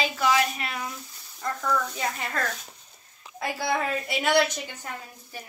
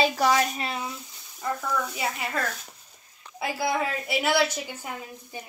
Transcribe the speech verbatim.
I got him, or her, yeah, her. I got her another chicken salmon dinner.